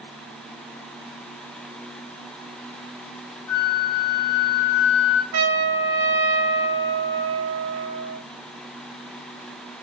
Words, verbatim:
(no speech)